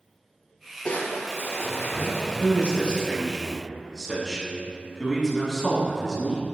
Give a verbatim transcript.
"Who is this stranger," said she, "who eats no salt with his meat?"